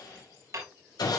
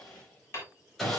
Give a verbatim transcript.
(no speech)